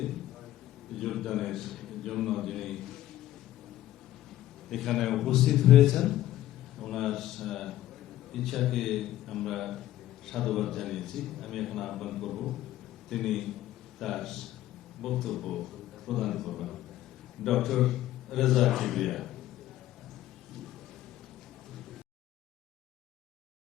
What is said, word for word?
যোগদানের জন্য যিনি এখানে উপস্থিত হয়েছেন ওনার ইচ্ছাকে আমরা সাধুবাদ জানিয়েছি। আমি এখন আহ্বান করব তিনি তার বক্তব্য প্রদান করবেন। ডক্টর রেজা কিবরিয়া।